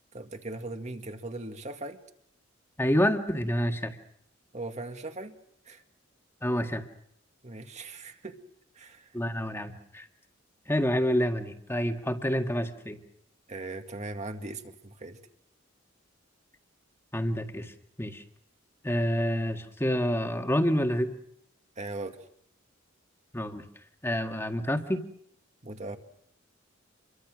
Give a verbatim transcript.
طب ده كده فاضل مين؟ كده فاضل الشافعي. ايوه، الامام الشافعي. هو فعلا الشافعي. هو شافعي. ماشي. الله ينور يا عم. حلو، حلو اللعبه دي. طيب حط لي انت بقى شخصيه. آه، تمام، عندي اسم في مخيلتي. عندك اسم، ماشي. آه شخصيه. راجل ولا ست؟ آه، راجل. راجل. آه متوفي؟ متوفى.